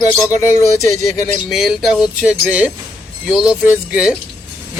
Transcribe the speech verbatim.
cockatiel রয়েছে, এই যে এখানে মেলটা হচ্ছে গ্রে, ইয়েলো ফেস গ্রে,